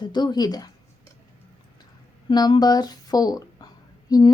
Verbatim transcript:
ಇದು ಇದೆ. Number four